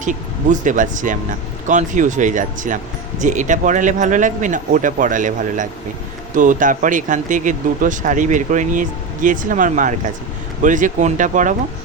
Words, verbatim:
ঠিক বুঝতে পারছিলাম না, কনফিউজ হয়ে যাচ্ছিলাম যে এটা পরালে ভালো লাগবে না ওটা পরালে ভালো লাগবে। তো তারপরে এখান থেকে দুটো শাড়ি বের করে নিয়ে গিয়েছিলাম আমার মার কাছে, বলে যে কোনটা পরাবো।